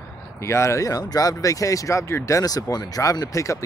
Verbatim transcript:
You gotta, you know, drive to vacation, drive to your dentist appointment, driving to pick up the